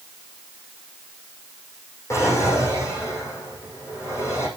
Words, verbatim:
(no speech)